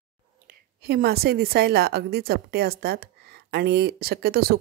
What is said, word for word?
हे मासे दिसायला अगदी चपटे असतात आणि शक्यतो सुक